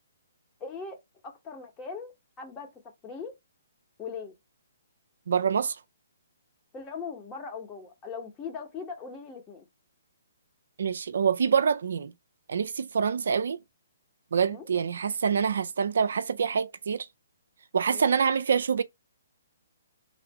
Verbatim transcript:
ايه اكتر مكان حابه تسافريه وليه؟ بره مصر. في العموم بره او جوه، لو في ده وفي ده قولي لي الاثنين. ماشي، هو في بره اتنين. أنا نفسي في فرنسا قوي، بجد يعني حاسه ان انا هستمتع وحاسه فيها حاجات كتير، وحاسه ان انا هعمل فيها شوبينج